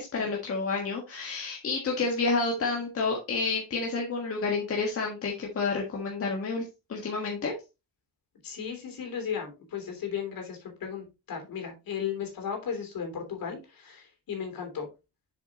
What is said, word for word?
para el otro año. Y tú que has viajado tanto, eh, ¿tienes algún lugar interesante que puedas recomendarme ul- últimamente? Sí, sí, sí, Lucía, pues estoy bien, gracias por preguntar. Mira, el mes pasado pues estuve en Portugal y me encantó.